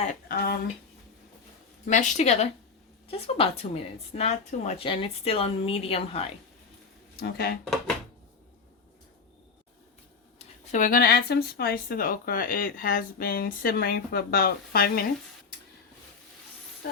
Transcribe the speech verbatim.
um, mesh together just for about two minutes, not too much, and it's still on medium high. Okay. So we're gonna add some spice to the okra. It has been simmering for about five minutes.